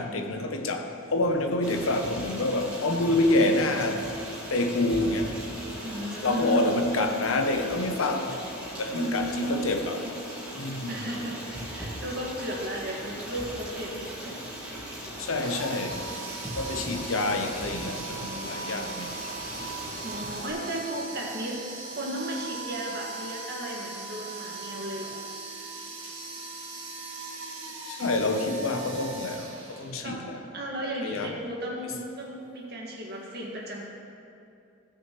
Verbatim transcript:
เด็กนั้นก็ไปจับเพราะว่ามันก็มีเด็กฝรั่งคนนึงก็แบบเอามือไปแย่หน้าเตะกูอย่างเงี้ยเราบอกว่ามันกัดนะเด็กก็ไม่ฟังแต่มันกัดจริงก็เจ็บแบบใช่ใช่ก็ไปฉีดยาอะไรอย่างเงี้ยหลายอย่างไม่ได้พบแบบนี้คนต้องไปฉีดยาแบบนี้อะไรเหมือนโดนหมาเมียเลยใช่เราคิดว่าเขาต้องแล้วเขาต้องฉีดอ่าแล้วอย่างนี้ต้องต้องมีการฉีดวัคซีนประจำ